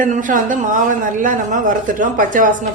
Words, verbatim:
ரெண்டு நிமிஷம் வந்து மாவை நல்லா நம்ம வறுத்துட்டோம். பச்சை வாசனை